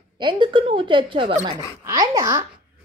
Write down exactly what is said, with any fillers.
ఎందుకు నువ్వు తెచ్చావా మన ఆయన